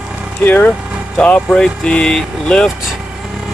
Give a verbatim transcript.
here to operate the lift